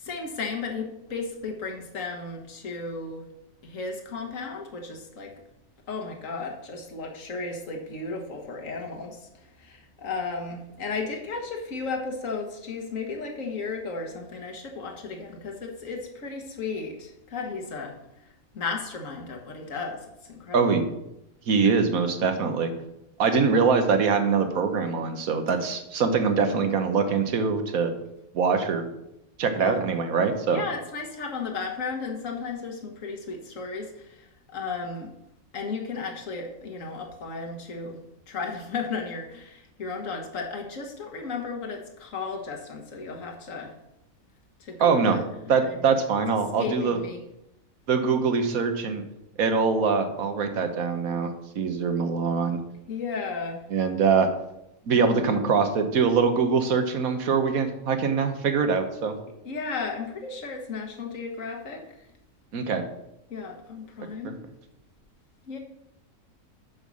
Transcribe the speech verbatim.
Same, same, but he basically brings them to his compound, which is like, oh my God, just luxuriously beautiful for animals. Um, and I did catch a few episodes, geez, maybe like a year ago or something. I should watch it again because it's it's pretty sweet. God, he's a mastermind at what he does. It's Oh, incredible. he, he is most definitely. I didn't realize that he had another program on, so that's something I'm definitely going to look into to watch or check it out anyway, right? So, Yeah, it's nice to have on the background, and sometimes there's some pretty sweet stories. Um, and you can actually, you know, apply them to try them out on your your own dogs. But I just don't remember what it's called, Justin. So you'll have to to oh Google it. no, that that's fine. It's I'll I'll do escaping the me. the googly search and it'll uh, I'll write that down now. Caesar Milan Yeah. and uh, be able to come across it. Do a little Google search, and I'm sure we can I can uh, figure it out. So, Yeah, I'm pretty sure it's National Geographic. okay, Yeah, on Prime. perfect. Yeah.